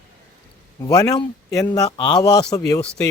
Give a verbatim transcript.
വനം എന്ന ആവാസ വ്യവസ്ഥ